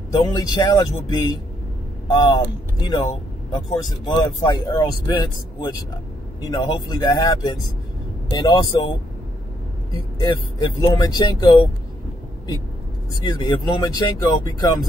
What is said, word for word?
The only challenge would be, um, you know, of course, it's going to fight Errol Spence, which, you know, hopefully that happens. And also, if if Lomachenko, excuse me, if Lomachenko becomes